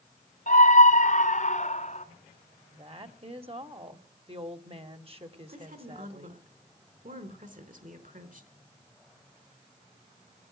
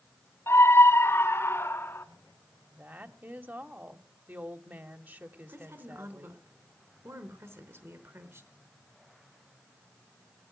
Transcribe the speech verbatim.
That is all. The old man shook his this head sadly. Gone more impressive as we approached.